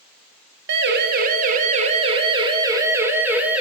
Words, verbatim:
(no speech)